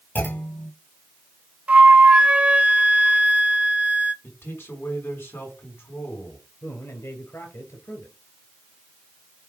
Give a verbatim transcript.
It takes away their self-control. Boone and Davy Crockett to prove it.